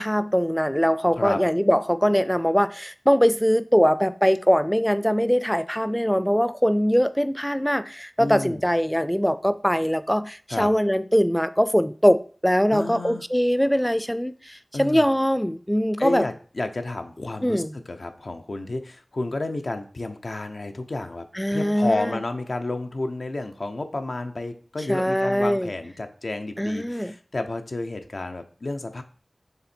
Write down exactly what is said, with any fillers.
ภาพตรงนั้น แล้วเขาก็ ครับ อย่างที่บอก เขาก็แนะนำมาว่า "ต้องไปซื้อตั๋วแบบไปก่อน ไม่งั้นจะไม่ได้ถ่ายภาพแน่นอน เพราะว่าคนเยอะ เพ่นพ่านมาก" เรอืาตัดสินใจม อย่างที่บอก ก็ไป แล้วก็เชคร้าับ วันนั้นตื่นมาก็ฝนตก แล้วเอราก็ "โอเค า ไม่เป็นไร ฉัน เฉันยอออ ม" อืม เกอ๊็ะ แบบ อยาก อยากจะถามความรู้สึอืม กอะครับของคุณ ที่คุณก็ได้มีการเตรียมการอะไรทุกอย่างแบบอเพียบพร้อมแล้วา เนาะ มีการลงทุนในเรื่องของงบประมาณไปก็ใชเย่ อะ มีการวางแผนจัดแจงดิบอา ดี แต่พอเจอเหตุการณ์แบบเรื่องสภา